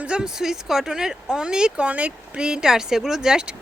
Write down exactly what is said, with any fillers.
জমজম Swiss কটনের অনেক অনেক প্রিন্ট আসছে, এগুলো জাস্ট